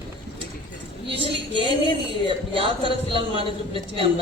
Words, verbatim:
usually ಏನೇನು ಯಾವ ಥರ ಫಿಲಮ್ ಮಾಡಿದ್ರು ಪೃಥ್ವಿ